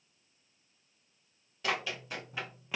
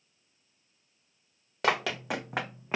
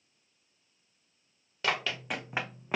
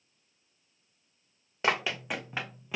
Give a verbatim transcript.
(no speech)